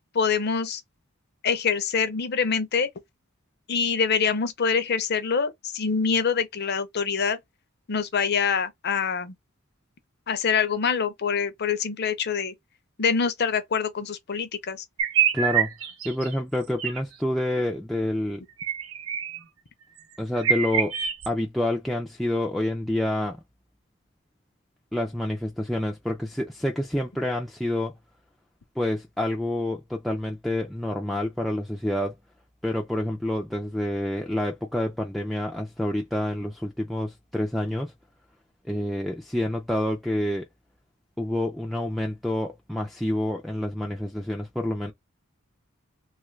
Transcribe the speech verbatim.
podemos ejercer libremente y deberíamos poder ejercerlo sin miedo de que la autoridad nos vaya a hacer algo malo por el, por el simple hecho de, de no estar de acuerdo con sus políticas. Claro. Y por ejemplo, ¿qué opinas tú de, del, o sea, de lo habitual que han sido hoy en día las manifestaciones? Porque sé, sé que siempre han sido pues algo totalmente normal para la sociedad, pero por ejemplo, desde la época de pandemia hasta ahorita, en los últimos tres años, eh, sí he notado que hubo un aumento masivo en las manifestaciones, por lo menos